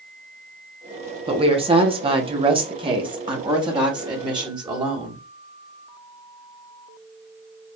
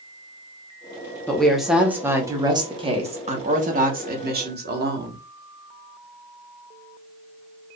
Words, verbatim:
But we are satisfied to rest the case on orthodox admissions alone.